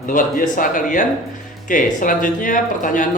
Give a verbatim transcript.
Luar biasa kalian. Oke, selanjutnya pertanyaan